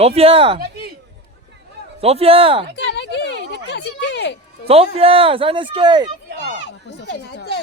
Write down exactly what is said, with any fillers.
Sofia. Sofia. Dekat lagi. Dekat sikit. Sofia, sana sikit.